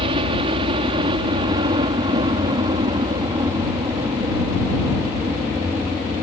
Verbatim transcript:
(no speech)